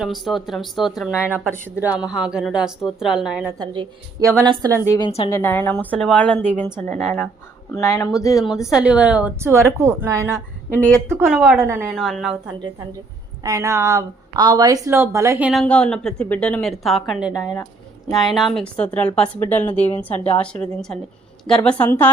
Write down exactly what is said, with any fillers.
స్తోత్రం స్తోత్రం నాయన. పరిశుద్ధుడా మహాగణుడా స్తోత్రాలు నాయన తండ్రి. యవనస్తులను దీవించండి నాయన, ముసలి వాళ్ళని దీవించండి నాయన. నాయన ముది ముదిసలి వచ్చే వరకు నాయన నిన్ను ఎత్తుకొనివాడను నేను అన్నావు తండ్రి. తండ్రి నాయన ఆ వయసులో బలహీనంగా ఉన్న ప్రతి బిడ్డను మీరు తాకండి నాయన. నాయన మీకు స్తోత్రాలు. పసిబిడ్డలను దీవించండి, ఆశీర్వదించండి. గర్భ సంతానం